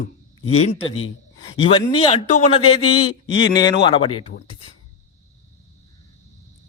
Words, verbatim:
ఏంటది? ఇవన్నీ అంటూ ఉన్నదేది? ఈ నేను అనబడేటువంటిది.